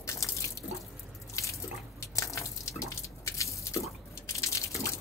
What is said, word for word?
(no speech)